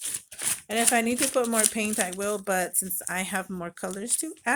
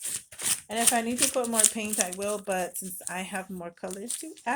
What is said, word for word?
And if I need to put more paint, I will, but since I have more colors to add,